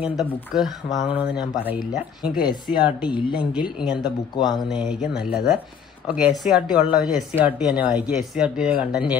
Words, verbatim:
ഇങ്ങനത്തെ ബുക്ക് വാങ്ങണമെന്ന് ഞാൻ പറയില്ല. നിങ്ങൾക്ക് എസ് സി ആർ ടി ഇല്ലെങ്കിൽ ഇങ്ങനത്തെ ബുക്ക് വാങ്ങുന്നതായിരിക്കും നല്ലത്. Okay, S C R T ഉള്ളവർ എസ് സി ആർ ടി തന്നെ വായിക്കുക. എസ് സി ആർ ടിയുടെ കണ്ടന്റ്